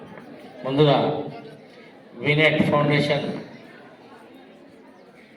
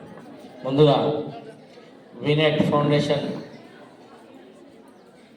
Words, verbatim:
ముందుగా VNet foundation